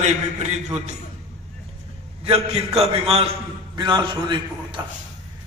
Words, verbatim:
विपरीत होती जब जिनका विनाश विनाश होने को होता।